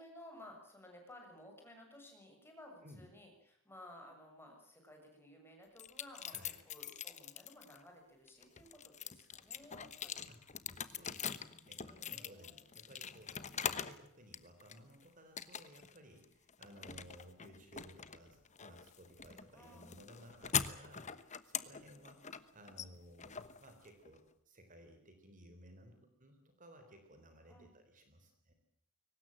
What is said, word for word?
の、まあ、そのネパールでも大きめの都市に行けば、普うん。通に、まあ、あの、まあ、世界的に有名な曲が、まあ、ポップソングみたいなのが流れてるしっていうことですかね、やっあ、ぱり。え、今だと、やっぱりこう、日本で特に若者とかだと、やっぱり、あの、YouTube とか、まあ、Spotify とかいろんなものがあるから、そこら辺は、あの、まあ、結構世界的に有名なのとかは結構流れてたりしますね。